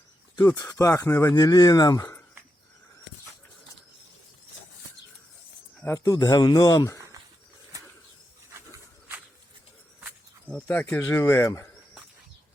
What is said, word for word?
Тут пахне ванилином, а тут говном. Отак і живемо.